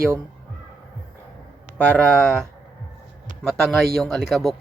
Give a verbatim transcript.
yung para matangay yung alikabok